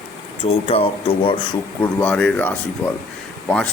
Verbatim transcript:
চৌঠা অক্টোবর শুক্রবারের রাশিফল। পাঁচ